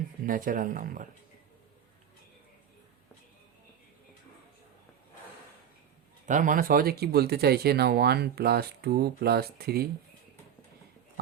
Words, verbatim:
Natural number. তার মানে সহজে কি বলতে চাইছে না one plus two plus three